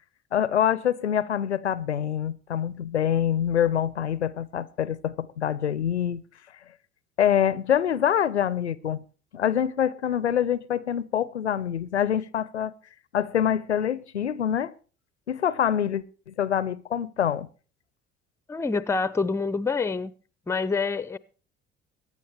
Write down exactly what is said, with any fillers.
Eu eu acho assim, minha família tá bem, tá muito bem. Meu irmão tá aí, vai passar as férias da faculdade aí. É, de amizade, amigo, a gente vai ficando velho, a gente vai tendo poucos amigos, né? A gente passa a ser mais seletivo, né? E sua família e seus amigos, como estão? Amiga, tá todo mundo bem, mas é,